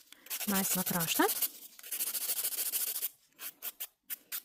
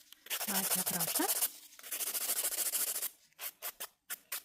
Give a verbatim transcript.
Най-смотрочна.